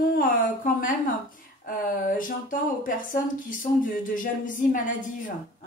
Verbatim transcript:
Euh, quand même, euh, j'entends aux personnes qui sont de, de jalousie maladive.